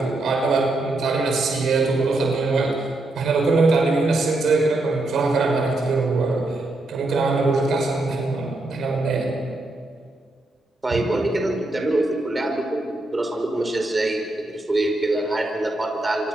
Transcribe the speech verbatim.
قعدنا بقى نتعلم الاساسيات وكله خد مننا وقت. احنا لو كنا متعلمين اساسيات زي كده كنا بصراحه فرق معانا كتير، وكان ممكن عملنا بروجكت احسن من احنا من احنا عملناه يعني. طيب قول لي كده، انتوا بتعملوا ايه في الكليه عندكم؟ الدراسه عندكم ماشيه ازاي؟ بتدرسوا ايه كده؟ انا عارف ان الحوار بتاع